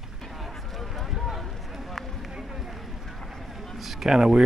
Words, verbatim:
It's kind of weird.